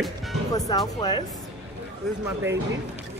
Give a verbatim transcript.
For Southwest. This is my baby.